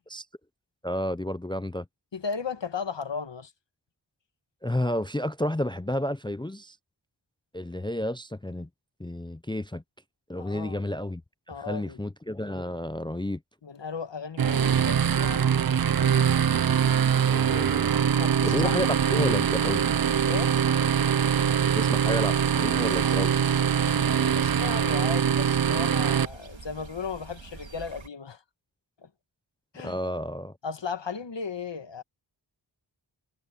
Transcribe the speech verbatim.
بس اه دي برضو جامدة. دي تقريبا كانت قاعده حرانه يا اسطى. آه وفي أكتر واحدة بحبها بقى الفيروز، اللي هي يا اسطى كانت كيفك. الأغنية دي اه جميلة قوي، اه دخلني في مود كده رهيب. من اروع اغاني فيروز يا اسطى. طب تسمع حاجة لعبد الحليم ولا الجو؟ ايه؟ تسمع حاجة لعبد الحليم ولا الجو؟ سمعته عادي، بس اللي هو ما زي ما بيقولوا ما بحبش الرجاله القديمه. آه. اصل عبد الحليم ليه ايه؟